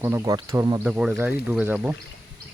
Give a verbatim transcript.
কোনো গর্তর মধ্যে পড়ে যাই, ডুবে যাব।